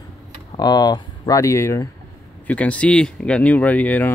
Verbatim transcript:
uh, radiator. You can see, you got new radiator.